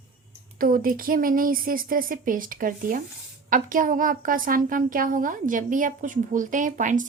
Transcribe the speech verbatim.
तो देखिए मैंने इसे इस तरह से पेस्ट कर दिया। अब क्या होगा, आपका आसान काम क्या होगा, जब भी आप कुछ भूलते हैं पॉइंट्स